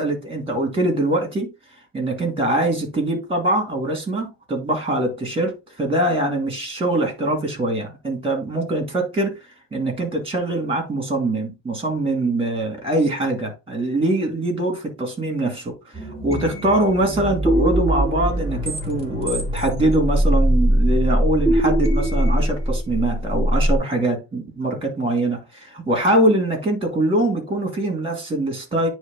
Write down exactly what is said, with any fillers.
انت قلت لي دلوقتي انك انت عايز تجيب طبعة او رسمة وتطبعها على التيشيرت، فده يعني مش شغل احترافي شوية. انت ممكن تفكر انك انت تشغل معاك مصمم مصمم آه، اي حاجة ليه ليه دور في التصميم نفسه، وتختاروا مثلا تقعدوا مع بعض انك انتوا تحددوا مثلا، لنقول نحدد مثلا عشر تصميمات او عشر حاجات ماركات معينة، وحاول انك انت كلهم يكونوا فيهم نفس الستايل